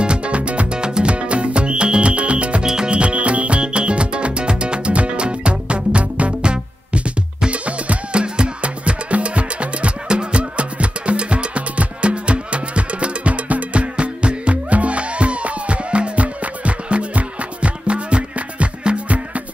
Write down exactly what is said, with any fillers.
(no speech)